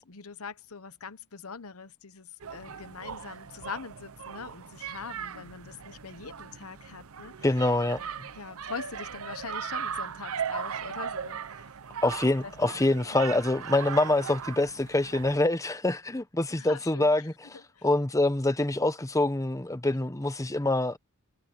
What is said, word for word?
wie du sagst, so was ganz Besonderes, dieses, äh, gemeinsam Zusammensitzen, ne, und sich haben, weil man das nicht mehr jeden Tag hat, ne? Genau, ja. Ja, freust du dich dann wahrscheinlich schon sonntags drauf, oder so? Auf jeden Vielleicht auf jeden Fall. Also, meine Mama ist auch die beste Köchin der Welt, muss ich dazu sagen. Und, ähm, seitdem ich ausgezogen bin, muss ich immer